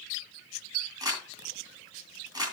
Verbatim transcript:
(no speech)